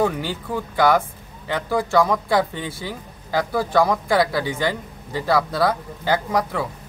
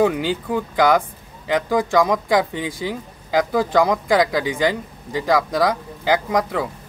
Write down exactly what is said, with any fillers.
নিখুঁত কাজ, এত চমৎকার ফিনিশিং, এত চমৎকার একটা ডিজাইন যেটা আপনারা একমাত্র